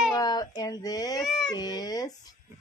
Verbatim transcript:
Wow, and this is